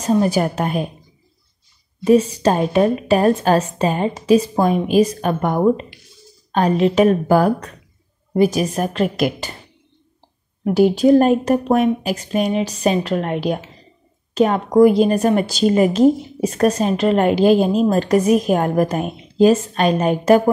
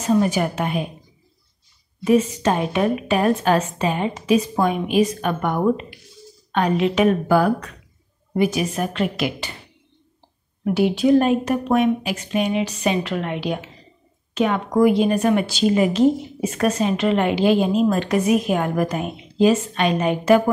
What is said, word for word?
समझ आता है। This title tells us that this poem is about a little bug which is a cricket. Did you like the poem? Explain its central idea. क्या आपको ये नज़म अच्छी लगी? इसका सेंट्रल आइडिया यानी मरकज़ी ख्याल बताएं। Yes, I like the poem.